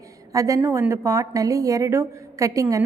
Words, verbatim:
ಅದನ್ನು ಒಂದು ಪಾಟ್ನಲ್ಲಿ ಎರಡು ಕಟ್ಟಿಂಗನ್ನು